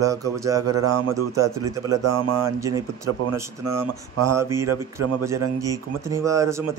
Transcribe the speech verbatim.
कवचागर रामदूत अतुलित बलधामा अंजनी पुत्र पवन सुतनाम महावीर विक्रम बजरंगी कुमति निवार सुमति